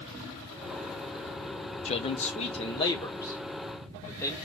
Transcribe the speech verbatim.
Children's Suite in Labors. Okay.